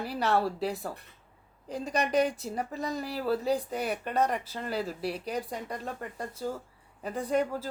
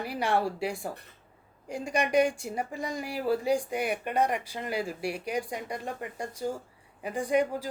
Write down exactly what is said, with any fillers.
అని నా ఉద్దేశం. ఎందుకంటే చిన్నపిల్లల్ని వదిలేస్తే ఎక్కడా రక్షణ లేదు. డే కేర్ సెంటర్లో పెట్టచ్చు, ఎంతసేపు